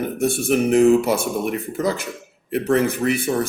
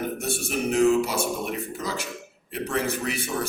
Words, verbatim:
This is a new possibility for production. It brings resources